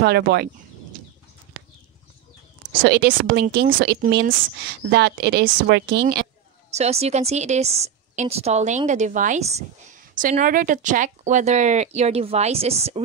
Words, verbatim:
propeller board. So it is blinking, so it means that it is working. So as you can see, it is installing the device. So in order to check whether your device is